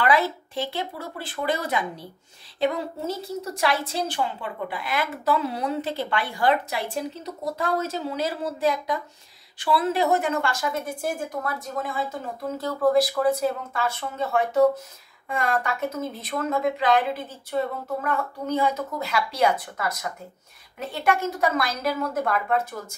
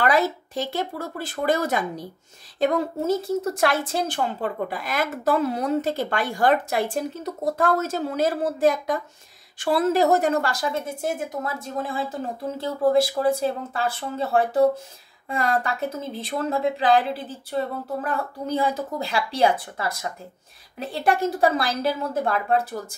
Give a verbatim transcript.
লড়াই থেকে পুরোপুরি সরেও যাননি এবং উনি কিন্তু চাইছেন সম্পর্কটা একদম মন থেকে বাই হার্ট চাইছেন, কিন্তু কোথাও ওই যে মনের মধ্যে একটা সন্দেহ যেন বাসা বেঁধেছে যে তোমার জীবনে হয়তো নতুন কেউ প্রবেশ করেছে এবং তার সঙ্গে হয়তো তাকে তুমি ভীষণভাবে প্রায়োরিটি দিচ্ছ এবং তোমরা তুমি হয়তো খুব হ্যাপি আছো তার সাথে, মানে এটা কিন্তু তার মাইন্ডের মধ্যে বারবার চলছে।